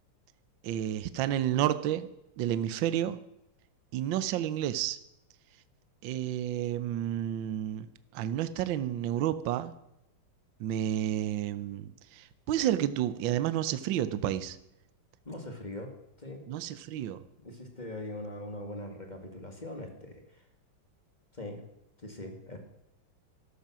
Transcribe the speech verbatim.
eh, está en el norte del hemisferio y no se habla inglés. Eh, al no estar en Europa, me... puede ser que tú, y además no hace frío tu país. No hace frío, sí. No hace frío. Hiciste ahí una, una buena recapitulación, este... sí, sí, sí. Eh.